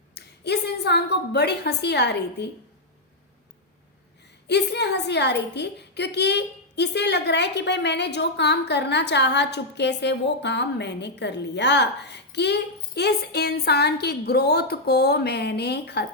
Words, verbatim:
इस इंसान को बड़ी हंसी आ रही थी। इसलिए हंसी आ रही थी क्योंकि इसे लग रहा है कि भाई मैंने जो काम करना चाहा चुपके से वो काम मैंने कर लिया, कि इस इंसान की ग्रोथ को मैंने खत्म